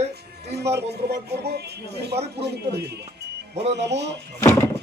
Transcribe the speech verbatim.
তিনবার মন্ত্রপাঠ করবো, তিনবারে পুরো মুখটা ঢেকে দেবো। বলো নমো